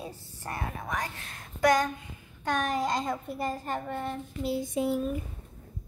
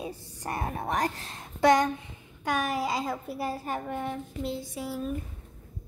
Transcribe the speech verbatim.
is, I don't know why. But bye. I hope you guys have an amazing